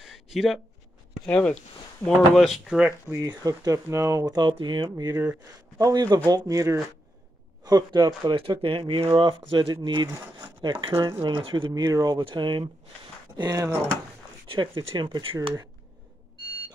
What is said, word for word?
heat up. I have it more or less directly hooked up now without the amp meter. I'll leave the voltmeter hooked up, but I took the amp meter off because I didn't need that current running through the meter all the time. And I'll check the temperature